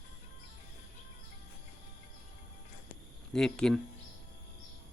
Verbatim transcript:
รีบกิน